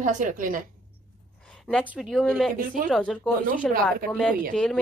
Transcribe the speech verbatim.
ऐसे रख लेना है। नेक्स्ट वीडियो में मैं इसी ट्राउजर को इसी शलवार को मैं डिटेल में